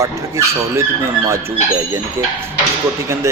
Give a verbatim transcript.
water की सहूलियत में मौजूद है, यानी कि इसको ठीक है